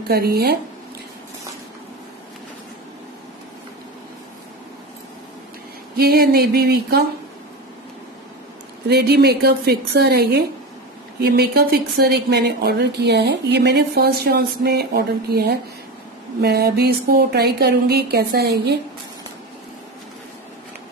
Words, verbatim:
करी है। ये है नेबीवी का रेडी मेकअप फिक्सर है। ये ये मेकअप फिक्सर एक मैंने ऑर्डर किया है। ये मैंने फर्स्ट चांस में ऑर्डर किया है। मैं अभी इसको ट्राई करूंगी कैसा है ये।